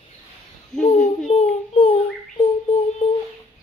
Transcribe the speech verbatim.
Moo, moo, moo, moo, moo, moo.